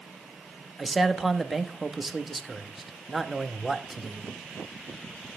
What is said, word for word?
I sat upon the bank hopelessly discouraged, not knowing what to do.